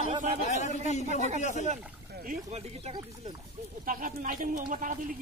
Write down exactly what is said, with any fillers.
টাকা দিছিলেন টাকা তো নাই টাকা দিলি